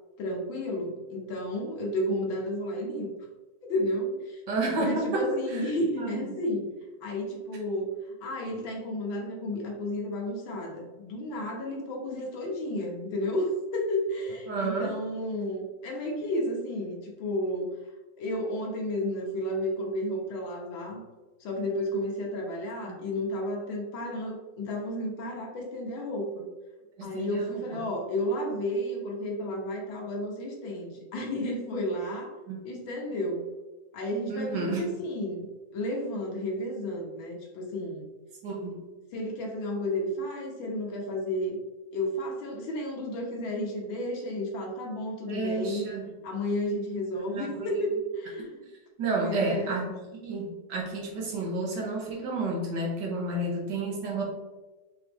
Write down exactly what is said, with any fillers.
tranquilo, então eu tô incomodada, eu vou lá e limpo, entendeu? Mas, tipo assim, é assim. Aí, tipo, ah, ele tá incomodado que a, comi- a cozinha tá bagunçada. Do nada limpou a cozinha todinha, entendeu? Aham. Então, é meio que isso, assim, tipo, eu ontem mesmo, né, fui lá ver, coloquei roupa pra lavar, só que depois comecei a trabalhar e não tava tendo, parando, não tava conseguindo parar pra estender a roupa. Aí eu Estender a fui e falei, roupa. ó, eu lavei, eu coloquei pra lavar e tal, agora você estende. Aí ele foi lá, estendeu. Aí a gente vai meio Uhum. que assim, levando, revezando, né? Tipo assim, Sim. se ele quer fazer uma coisa, ele faz, se ele não quer fazer, eu faço. Se, eu- se nenhum dos dois quiser, a gente deixa, a gente fala, tá bom, tudo bem, Deixa, amanhã a gente resolve. tranquilo. Não, Mas é, é. aqui, aqui, tipo assim, louça não fica muito, né? Porque meu marido tem esse negócio.